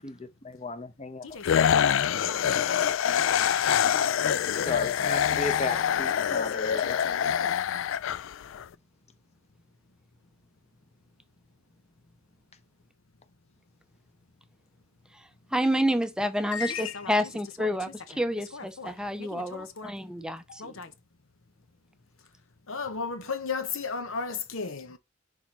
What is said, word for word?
You just may want to hang out. Sorry, be a back. Hi, my name is Evan. I was just passing through. I was curious as to how you all were playing Yahtzee. Oh, well, we're playing Yahtzee on R S Game.